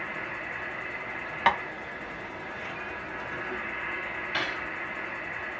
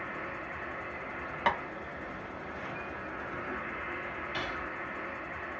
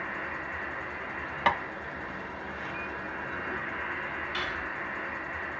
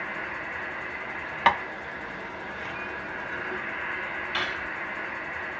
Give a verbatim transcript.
(no speech)